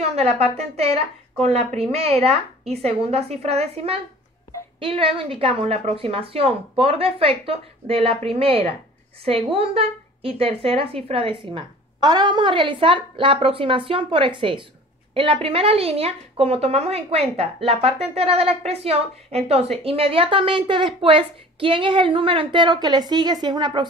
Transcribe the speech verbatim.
de la parte entera con la primera y segunda cifra decimal. Y luego indicamos la aproximación por defecto de la primera, segunda y tercera cifra decimal. Ahora vamos a realizar la aproximación por exceso. En la primera línea, como tomamos en cuenta la parte entera de la expresión, entonces inmediatamente después, ¿quién es el número entero que le sigue si es una aproximación?